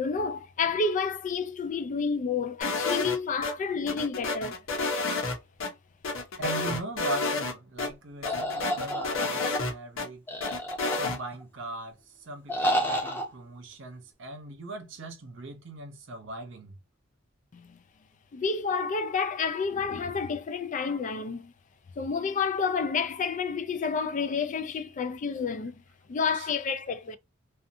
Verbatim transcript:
You know, everyone seems to be doing more, achieving faster, living better. And you know what? uh, Like uh, some people are married, some buying cars, some people are getting promotions, and you are just breathing and surviving. We forget that everyone has a different timeline. So, moving on to our next segment, which is about relationship confusion, your favorite segment.